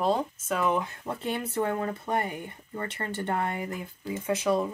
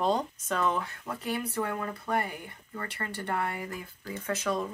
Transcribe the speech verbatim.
So, what games do I want to play? Your turn to die, the, the official